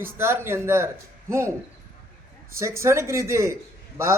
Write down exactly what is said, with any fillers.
વિસ્તારની અંદર હું શૈક્ષણિક રીતે